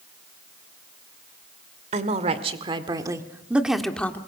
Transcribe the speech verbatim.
I'm all right, she cried brightly. Look after Papa.